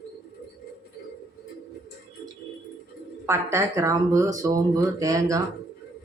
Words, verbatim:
பட்டை, கிராம்பு, சோம்பு, தேங்காய்